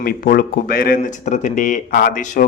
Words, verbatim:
ഇപ്പോൾ കുബേരൻ എന്ന ചിത്രത്തിന്റെ ആദ്യ ഷോ